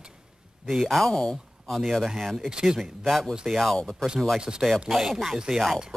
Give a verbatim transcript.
The owl, on the other hand, excuse me, that was the owl. The person who likes to stay up late is the owl. Right.